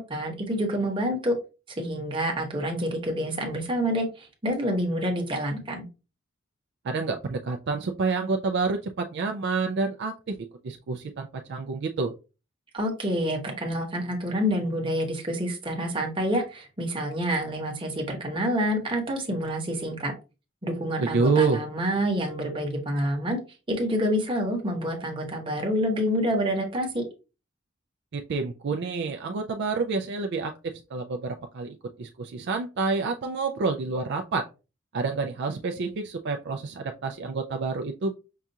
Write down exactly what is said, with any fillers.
Kan itu juga membantu sehingga aturan jadi kebiasaan bersama deh dan lebih mudah dijalankan. Ada nggak pendekatan supaya anggota baru cepat nyaman dan aktif ikut diskusi tanpa canggung gitu? Oke, perkenalkan aturan dan budaya diskusi secara santai ya, misalnya lewat sesi perkenalan atau simulasi singkat. Dukungan anggota Setuju. lama yang berbagi pengalaman itu juga bisa loh membuat anggota baru lebih mudah beradaptasi. Di timku nih, anggota baru biasanya lebih aktif setelah beberapa kali ikut diskusi santai atau ngobrol di luar rapat. Ada nggak nih hal spesifik supaya proses adaptasi anggota baru itu